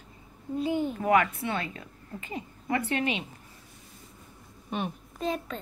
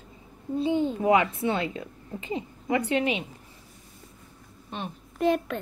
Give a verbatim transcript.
Name. What? No idea. Okay. What's your name? Hmm. Pepper.